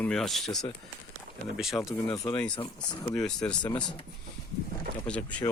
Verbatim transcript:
olmuyor açıkçası. Yani beş altı günden sonra insan sıkılıyor ister istemez. Yapacak bir şey yok.